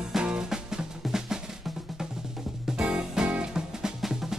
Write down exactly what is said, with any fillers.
(no speech)